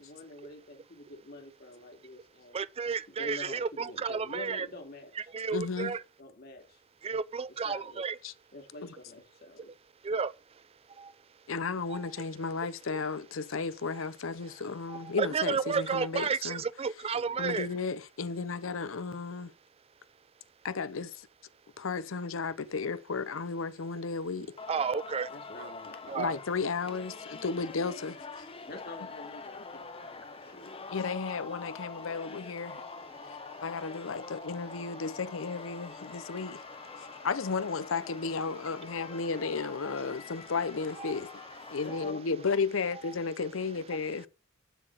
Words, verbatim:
wondering where they think people get money from like this. But they, they, he a blue collar man. Don't match. You deal with mm-hmm. that? Don't match. He a blue collar man. Inflation don't match salary. Yeah. And I don't want to change my lifestyle to save for a house. I just, um, you know, tax season coming back. So I'm gonna do that. And then I got a, um, I got this part-time job at the airport. I only working one day a week. Oh, okay. Like three hours with Delta. Yeah, they had one that came available here. I gotta do like the interview, the second interview this week. I just wonder once I could be on, um, have me a damn, uh, some flight benefits and then get buddy passes and a companion pass.